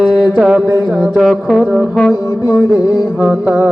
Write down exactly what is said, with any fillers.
যাবে যখন হইবে রে হতাশ।